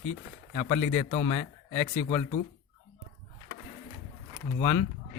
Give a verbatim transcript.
कि यहाँ पर लिख देता हूँ मैं x इक्वल टू वन